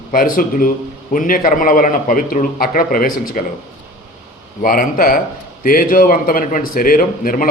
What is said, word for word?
పరిశుద్ధులు, పుణ్యకర్మల వలన పవిత్రులు అక్కడ ప్రవేశించగలరు. వారంతా తేజోవంతమైనటువంటి శరీరం, నిర్మల